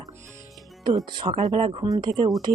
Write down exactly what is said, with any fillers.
তো সকালবেলা ঘুম থেকে উঠে